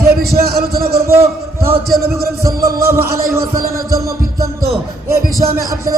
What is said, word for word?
যে বিষয়ে আলোচনা করব তা হচ্ছে নবী করিম সাল্লাল্লাহু আলাইহি ওয়াসাল্লামের জন্ম বৃত্তান্ত। এই বিষয়ে আমি আপনাদের